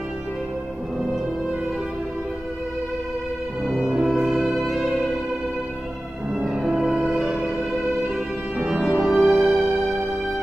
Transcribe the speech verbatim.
(no speech)